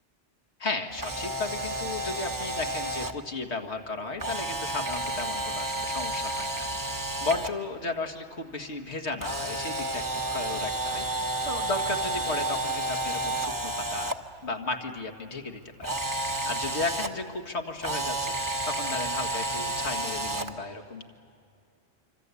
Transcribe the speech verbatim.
হ্যাঁ, সঠিকভাবে কিন্তু যদি আপনি দেখেন যে পচিয়ে ব্যবহার করা হয়, তাহলে কিন্তু সাধারণত তেমন কোনো আসলে সমস্যা হয় না। বর্জ্য যেন আসলে খুব বেশি ভেজা না হয়, সেই দিকটা একটু খেয়াল রাখতে হয়। তো দরকার যদি পড়ে তখন কিন্তু আপনি এরকম শুকনো পাতা বা মাটি দিয়ে আপনি ঢেকে দিতে পারেন। আর যদি দেখেন যে খুব সমস্যা হয়ে যাচ্ছে, তখন ধরেন হালকা একটু ছাই মেরে দিলেন বা এরকম